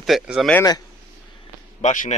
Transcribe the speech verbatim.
Za mene baš i ne.